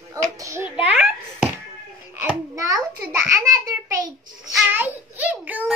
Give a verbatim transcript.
Okay, that's. And now to the another page. I eagle.